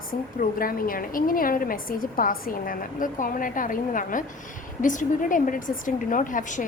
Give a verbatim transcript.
Zinc programming ആണ്. എങ്ങനെയാണ് ഒരു മെസ്സേജ് പാസ് ചെയ്യുന്നതെന്ന് ഇത് കോമൺ ആയിട്ട് അറിയുന്നതാണ്. Distributed embedded system do not have share